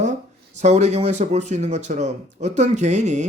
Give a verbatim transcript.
서울의 경우에서 볼 수 있는 것처럼 어떤 개인이